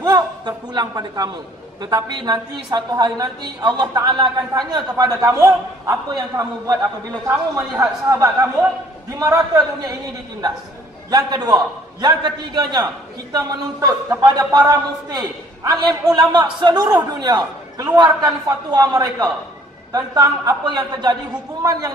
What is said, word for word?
Oh, terpulang pada kamu. Tetapi nanti satu hari nanti Allah Ta'ala akan tanya kepada kamu, apa yang kamu buat apabila kamu melihat sahabat kamu di merata dunia ini ditindas. Yang kedua, yang ketiganya, kita menuntut kepada para mufti, alim ulama seluruh dunia, keluarkan fatwa mereka tentang apa yang terjadi, hukuman yang